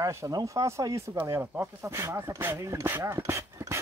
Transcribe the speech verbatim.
Não faça isso, galera. Toque essa fumaça para reiniciar.